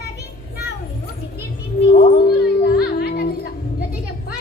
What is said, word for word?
ನಾವು